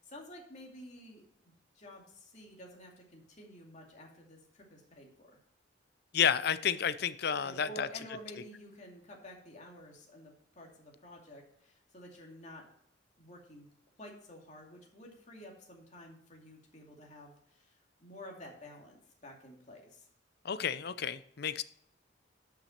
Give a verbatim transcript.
Sounds like maybe job C doesn't have to continue much after this trip is paid for. Yeah, I think I think, uh, And that or that's a and or good maybe take. you can cut back the hours and the parts of the project so that you're not working quite so hard, which would free up some time for you to be able to have more of that balance back in place. Okay, okay, makes